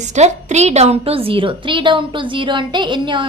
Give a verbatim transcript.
three down to zero three down to zero అంటే ఎన్ని